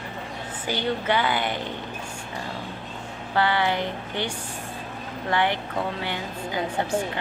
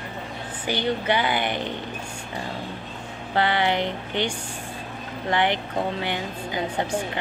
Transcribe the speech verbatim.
See you guys. Um, bye. Please like, comment, and subscribe.